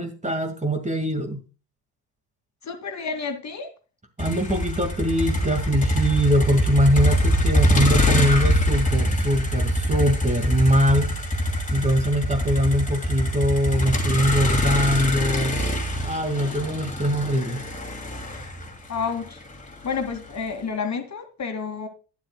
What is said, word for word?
¿Estás? ¿Cómo te ha ido? Súper bien, ¿y a ti? Ando un poquito triste, afligido, porque imagínate que me ando poniendo súper, súper, súper mal. Entonces me está pegando un poquito, me estoy engordando. Ay, no tengo un estrés horrible. Ouch. Bueno, pues eh, lo lamento, pero